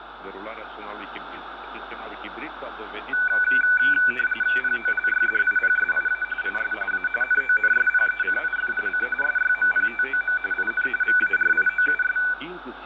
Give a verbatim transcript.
derularea scenariului hibrid. Acest scenariu hibrid s-a dovedit a fi ineficient din perspectivă educațională. Scenariile anunțate rămân aceleași sub rezerva analizei evoluției epidemiologice, inclusiv